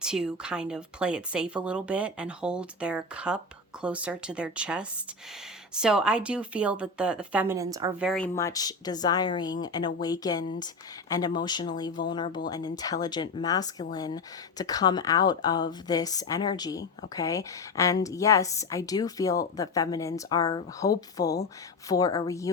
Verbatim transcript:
to kind of play it safe a little bit and hold their cup closer to their chest. So I do feel that the, the feminines are very much desiring an awakened and emotionally vulnerable and intelligent masculine to come out of this energy, okay? And yes, I do feel that feminines are hopeful for a reunion